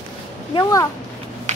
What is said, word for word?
Nhung à,